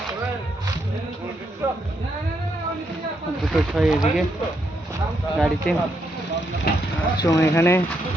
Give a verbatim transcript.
দুটো ছয় এদিকে গাড়িতে। এবং এখানে